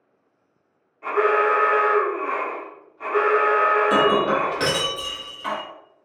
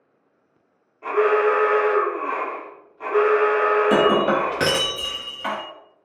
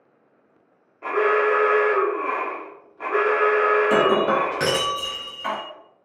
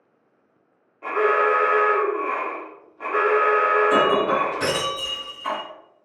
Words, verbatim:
(no speech)